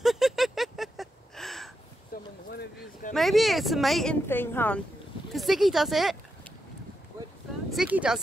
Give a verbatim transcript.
Maybe it's a mating thing, hon. Because Ziggy does it. Ziggy does